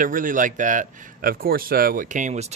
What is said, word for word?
I really like that. Of course, uh, what came was